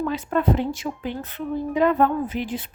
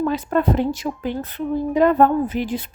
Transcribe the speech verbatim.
Mais pra frente eu penso em gravar um vídeo